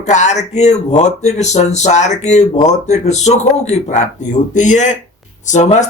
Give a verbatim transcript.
प्रकार के भौतिक संसार के भौतिक सुखों की प्राप्ति होती है। समस्त